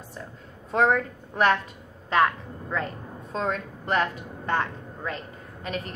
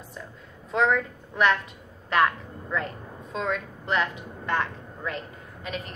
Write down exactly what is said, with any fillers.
So forward, left, back, right. Forward, left, back, right. And if you